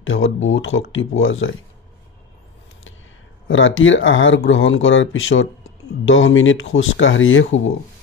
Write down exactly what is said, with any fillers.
দেহত বহুত শক্তি পোৱা যায় ৰাতিৰ আহাৰ গ্ৰহণ কৰাৰ পিছত দহ মিনিট খোজ কাঢ়িয়ে শুব